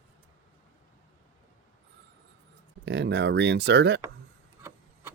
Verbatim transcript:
And now reinsert it.